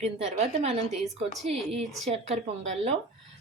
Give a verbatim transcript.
ఉడికిన తర్వాత మనం తీసుకొచ్చి ఈ చక్కెర పొంగల్లో